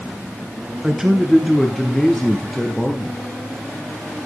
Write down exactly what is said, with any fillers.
I turned it into a gymnasium for Ted Barton.